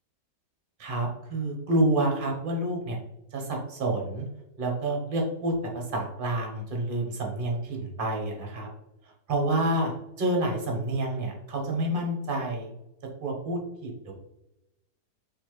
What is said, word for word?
ครับคือกลัวครับว่าลูกเนี่ยจะสับสนแล้วก็เลือกพูดแต่ภาษากลางจนลืมสำเนียงถิ่นไปอะนะครับเพราะว่าเจอหลายสำเนียงเนี่ยเขาจะไม่มั่นใจจะกลัวพูดผิดหรือ